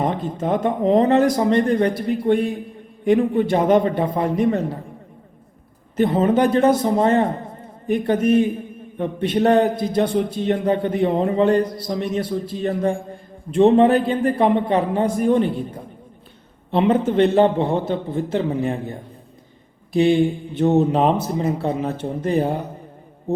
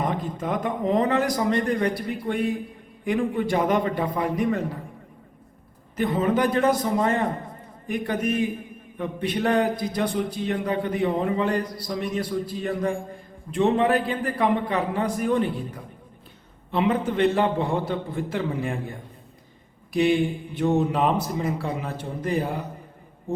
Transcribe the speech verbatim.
ਨਾ ਕੀਤਾ ਤਾਂ ਆਉਣ ਵਾਲੇ ਸਮੇਂ ਦੇ ਵਿੱਚ ਵੀ ਕੋਈ ਇਹਨੂੰ ਕੋਈ ਜ਼ਿਆਦਾ ਵੱਡਾ ਫਲ ਨਹੀਂ ਮਿਲਣਾ। ਤੇ ਹੁਣ ਦਾ ਜਿਹੜਾ ਸਮਾਂ ਆ ਇਹ ਕਦੀ ਪਿਛਲਾ ਚੀਜ਼ਾਂ ਸੋਚੀ ਜਾਂਦਾ, ਕਦੀ ਆਉਣ ਵਾਲੇ ਸਮੇਂ ਦੀਆਂ ਸੋਚੀ ਜਾਂਦਾ। ਜੋ ਮਹਾਰਾਜ ਕਹਿੰਦੇ ਕੰਮ ਕਰਨਾ ਸੀ ਉਹ ਨਹੀਂ ਕੀਤਾ। ਅੰਮ੍ਰਿਤ ਵੇਲਾ ਬਹੁਤ ਪਵਿੱਤਰ ਮੰਨਿਆ ਗਿਆ ਕਿ ਜੋ ਨਾਮ ਸਿਮਰਨ ਕਰਨਾ ਚਾਹੁੰਦੇ ਆ